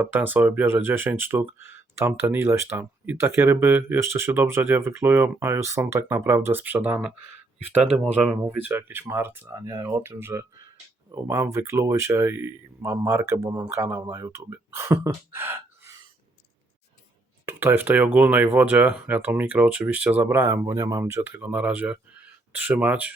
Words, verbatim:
ten sobie bierze dziesięć sztuk, tamten ileś tam. I takie ryby jeszcze się dobrze nie wyklują, a już są tak naprawdę sprzedane. I wtedy możemy mówić o jakiejś marce, a nie o tym, że mam wykluły się i mam markę, bo mam kanał na YouTubie. Tutaj w tej ogólnej wodzie, ja to mikro oczywiście zabrałem, bo nie mam gdzie tego na razie trzymać.